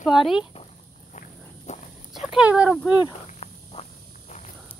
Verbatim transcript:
buddy. It's okay, little bird.